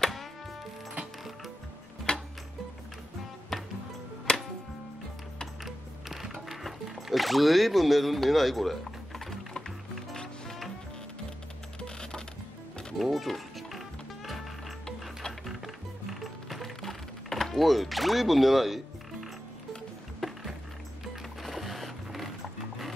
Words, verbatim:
ずいぶん寝る寝ないこれ。もうちょっと。おい、ずいぶん寝ない。